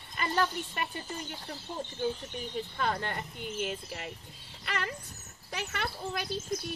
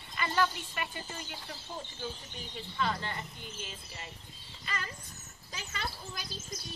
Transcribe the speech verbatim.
And lovely Sveta joined us from Portugal to be his partner a few years ago. And they have already produced